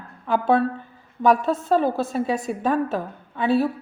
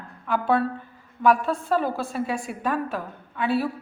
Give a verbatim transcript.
आपण माल्थसचा लोकसंख्या सिद्धांत आणि युक्त